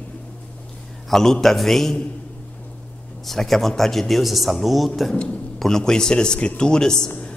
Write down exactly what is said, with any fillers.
A luta vem. Será que é a vontade de Deus essa luta? Por não conhecer as Escrituras?